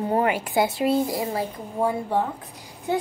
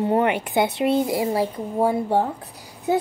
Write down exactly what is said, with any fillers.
more accessories in like one box.